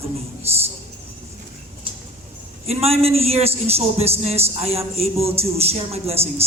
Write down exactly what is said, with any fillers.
remains. In my many years in show business, I am able to share my blessings